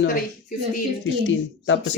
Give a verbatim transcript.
fifteen. fifteen. Tapos